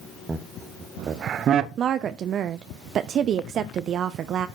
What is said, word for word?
Margaret demurred, but Tibby accepted the offer gladly.